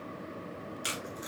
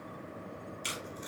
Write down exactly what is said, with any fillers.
(no speech)